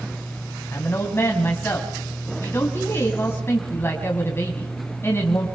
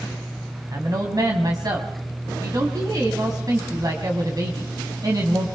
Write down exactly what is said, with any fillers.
I'm an old man myself. Don't behave all spanky like I would a baby, and it won't